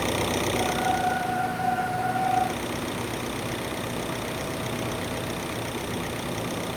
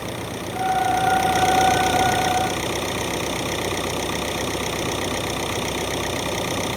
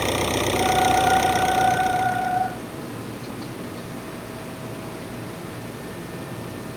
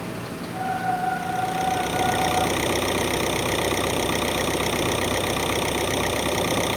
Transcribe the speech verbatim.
(no speech)